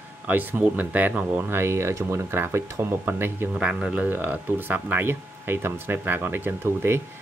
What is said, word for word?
ai smooth mình tên bằng vốn hay cho môi graphic thông một phần đây nhưng ran lơ tu sắp đáy hay thầm Snapdragon để chân thu thế